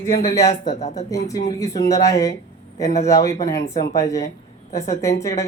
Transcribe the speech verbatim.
Generally असतात. आता त्यांची मुलगी सुंदर आहे, त्यांना जावई पण हँडसम पाहिजे, तसं त्यांच्याकडे